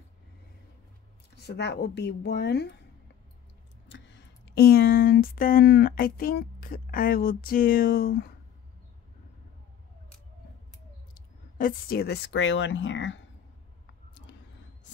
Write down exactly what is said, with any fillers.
So that will be one. And then I think I will do, let's do this gray one here.